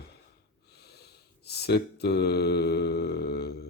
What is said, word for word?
cette, euh,